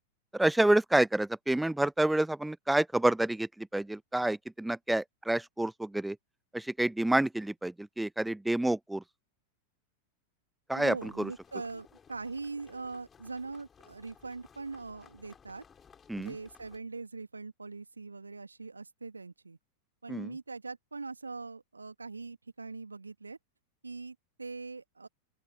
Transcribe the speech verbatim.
तर अशा वेळेस काय करायचं? पेमेंट भरता वेळेस आपण काय खबरदारी घेतली पाहिजे? काय की त्यांना क्रॅश कोर्स वगैरे अशी काही डिमांड केली पाहिजे, की एखादी डेमो कोर्स काय हो, आपण करू हो. शकतो? क काही अ, जणं रिफंड पण अ, देतात. हं, म्हणजे सेवन डेज रिफंड पॉलिसी वगैरे अशी असते त्यांची. पण हं. मी त्याच्यात पण असं अ, काही ठिकाणी बघितलेत, की ते